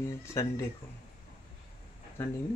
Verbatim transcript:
Sunday को Sunday में